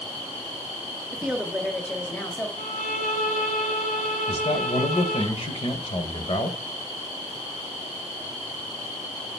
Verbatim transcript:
the field of literature is now. So, is that one of the things you can't tell me about?